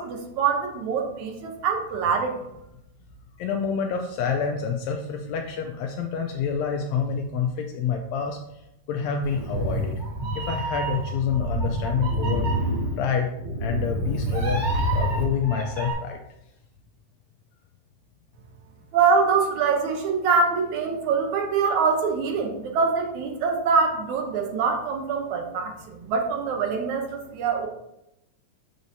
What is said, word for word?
respond with more patience and clarity. In a moment of silence and self reflection, I sometimes realize how many conflicts in my past could have been avoided if I had chosen understanding over pride and uh, peace over uh, proving myself right. Well, those realizations can be painful, but they are also healing because they teach us that growth does not come from perfection, but from the willingness to see our